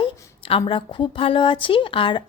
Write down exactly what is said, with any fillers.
আমরা খুব ভালো আছি আর